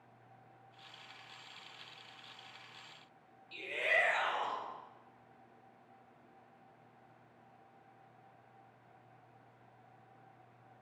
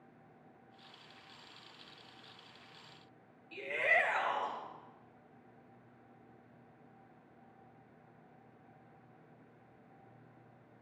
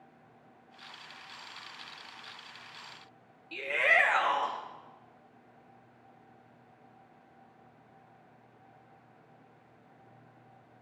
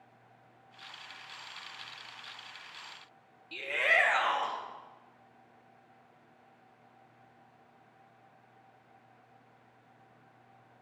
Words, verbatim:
(no speech)